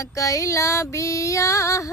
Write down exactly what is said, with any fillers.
कैला बियाह